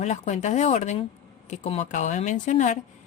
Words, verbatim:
Las cuentas de orden, que como acabo de mencionar,